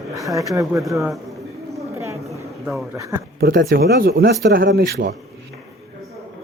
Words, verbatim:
А якщо не буде друга? Третя. Добре. Проте цього разу у Нестора гра не йшла.